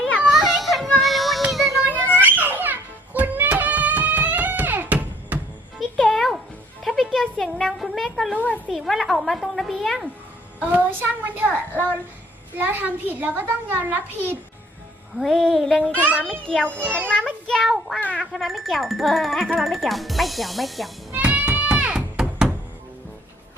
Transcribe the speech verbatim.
อยากให้ฉันมาแล้ววันนี้จะนอนยังไงเนี่ยคุณแม่พี่แก้วถ้าพี่แก้วเสียงดังคุณแม่ก็รู้สิว่าเราออกมาตรงระเบียงเออช่างมันเถอะเราเราทำผิดเราก็ต้องยอมรับผิดเฮ้ยเรื่องนี้ฉันมาไม่เกี่ยวฉันมาไม่เกี่ยวว้าฉันมาไม่เกี่ยวเออฉันมาไม่เกี่ยวไม่เกี่ยวไม่เกี่ยวแม่